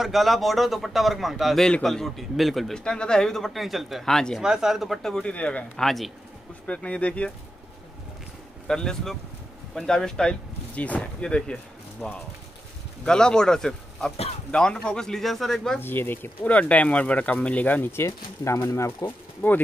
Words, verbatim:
गला बॉर्डर दुपट्टा वर्क मांगता है। बिल्कुल बिल्कुल इस टाइम ज्यादा हेवी दुपट्टे नहीं चलते। हाँ जी हमारे सारे दुपट्टे बूटी दिए गए। हाँ जी कुछ पेट नहीं, देखिए करलेस लुक पंजाबी स्टाइल जी सर। ये देखिए वाह गला बॉर्डर सिर्फ। आप डाउन पे फोकस लीजिए सर एक बार। ये देखिए पूरा डायमंड वर्क का मिलेगा नीचे दामन में आपको, बहुत